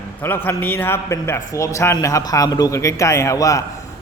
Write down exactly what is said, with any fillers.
สำหรับคันนี้นะครับเป็นแบบฟูลออปชั่นนะครับพามาดูกันใกล้ๆครับว่า